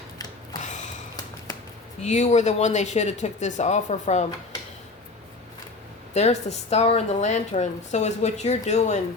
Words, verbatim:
You were the one they should have took this offer from. There's the star and the lantern. So is what you're doing